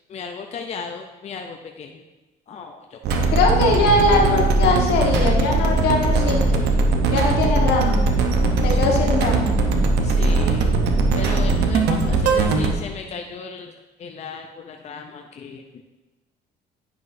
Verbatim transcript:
Mi árbol callado, mi árbol pequeño. Oh, yo... Creo que ya el árbol ya sería, ya no, ya no sirve, ya no tiene rama, me quedo sin rama. Sí, pero es más fácil decir, se me cayó el, el árbol, la rama, que